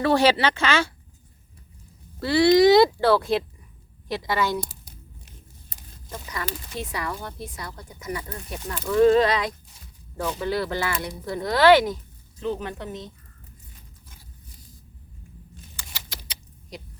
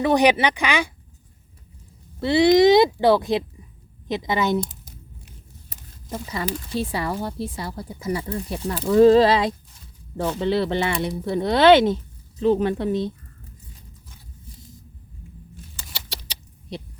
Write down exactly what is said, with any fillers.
ดูเห็ดนะคะปื๊ดดอกเห็ดเห็ดอะไรนี่ต้องถามพี่สาวว่าพี่สาวเขาจะถนัดเรื่องเห็ดมากเอ้ยดอกเบลเลอร์เบลาเลยเพื่อนเอ้ยนี่ลูกมันก็มีเห็ด